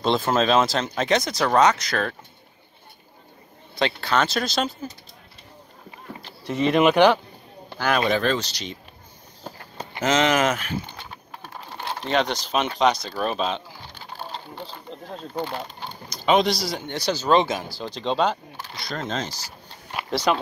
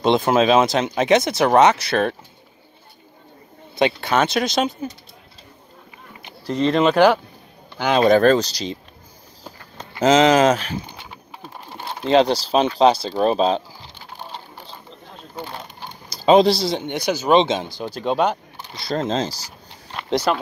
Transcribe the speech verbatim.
Bullet for my Valentine. I guess it's a rock shirt. It's like concert or something? Did you, you didn't look it up? Ah, whatever. It was cheap. Uh, you got this fun plastic robot. This is a GoBot. Oh, this is, it says Rogun, so it's a GoBot? Sure, nice. There's something